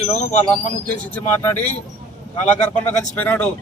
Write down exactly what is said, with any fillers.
వాళ్ళ అమ్మను ఉద్దేశించి మాట్లాడి కాలగర్భంలో కలిసిపోయినాడు.